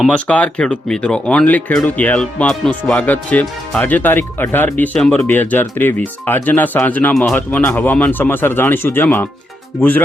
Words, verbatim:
નમસ્કાર ખેડૂત મિત્રો, ઓનલી ખેડૂત હેલ્પમાં આપનું સ્વાગત છે। આજે તારીખ અઢાર ડિસેમ્બર બે હજાર ત્રેવીસ આજના સાંજના મહત્વના હવામાન સમાચાર જાણીશું, જેમાં ગુજરાત